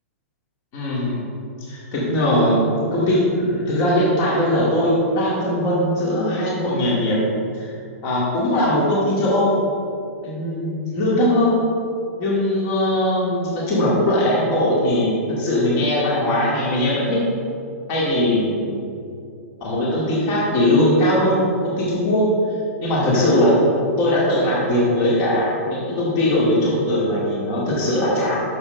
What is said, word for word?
Ừ. Thực ờ, công ty thực ra hiện tại bây giờ tôi cũng đang phân vân giữa hai cơ hội nghề nghiệp. À, cũng là một công ty châu Âu, ừm, lương thấp hơn, nhưng ờ, nói chung là phúc lợi đãi ngộ thì thực sự mình nghe văn hóa nghe mình nghe vẫn thích, thay vì ở một cái công ty khác thì lương cao hơn công ty Trung Quốc. Nhưng mà thực sự là tôi đã từng làm việc với cả những cái công ty ở bên Trung rồi mà nhìn nó thực sự là chán.